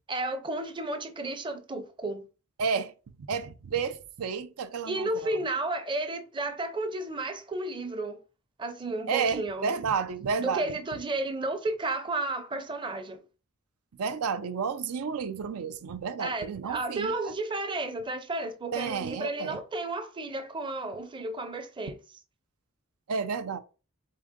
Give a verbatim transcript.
É o Conde de Monte Cristo turco. É, é perfeita aquela E no novela. final, ele até condiz mais com o livro, assim, um É, pouquinho, verdade, do verdade, quesito de ele não ficar com a personagem. verdade, igualzinho o livro mesmo, é verdade, que É, ele não ah, tem umas fica. diferenças, tem uma diferença, porque no livro Tem, ele não é, tem uma filha com a- um filho com a Mercedes. é verdade.